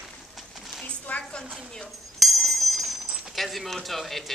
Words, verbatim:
L'histoire continue. Quasimodo était